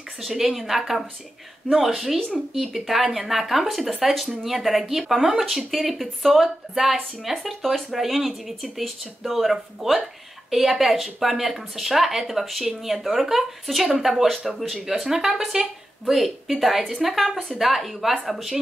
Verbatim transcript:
к сожалению, на кампусе. Но жизнь и питание на кампусе достаточно недорогие. По-моему, четыре тысячи пятьсот за семестр, то есть в районе девяти тысяч долларов в год. И опять же, по меркам США это вообще недорого. С учетом того, что вы живете на кампусе, вы питаетесь на кампусе, да, и у вас обучение